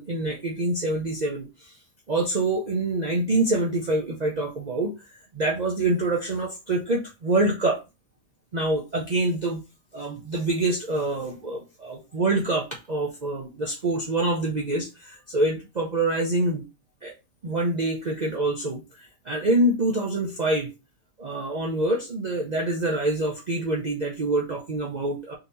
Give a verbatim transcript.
in eighteen seventy-seven. Also in nineteen seventy-five, if I talk about, that was the introduction of Cricket World Cup. Now again, the um, the biggest uh, uh, uh, World Cup of uh, the sports, one of the biggest. So it popularizing uh, one day cricket also. And in two thousand five uh, onwards, the, that is the rise of T twenty that you were talking about. Uh,